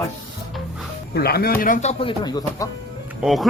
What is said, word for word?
라면이랑 짜파게티랑 이거 살까? 어, 그래.